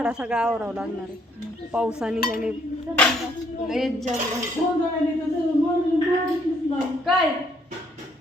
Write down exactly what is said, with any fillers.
थोडा सगळा आवरावं लागणार आहे पावसाने ह्याने काय